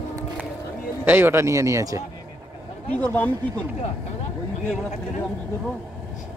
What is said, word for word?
এই ওটা নিয়ে নিয়েছে। কি করবো আমি, কি করবো?